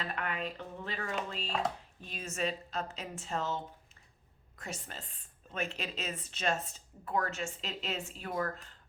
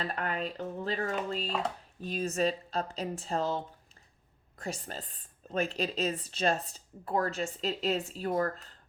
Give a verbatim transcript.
and I literally use it up until Christmas. Like, it is just gorgeous. It is your